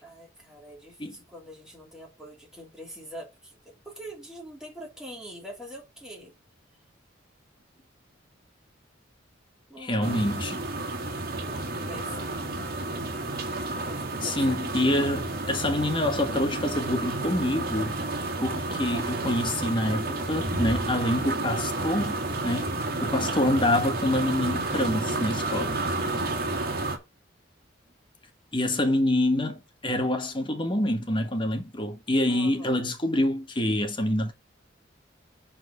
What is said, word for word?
Ai, cara, é difícil quando a gente não tem apoio de quem precisa. Porque a gente não tem pra quem ir. Vai fazer o quê? Realmente. Sim, e essa menina ela só parou de fazer bullying comigo porque eu conheci na época, né, além do pastor, né, o pastor andava com uma menina trans na escola. E essa menina era o assunto do momento, né, quando ela entrou. E aí Uhum. ela descobriu que essa menina